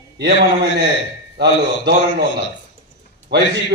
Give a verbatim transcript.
ఏమనమనే వాళ్ళు ధోరణిలో ఉన్నారు. వైసీపీ